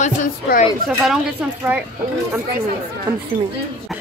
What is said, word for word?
It's in Sprite, so if I don't get some Sprite, I'm assuming. I'm assuming.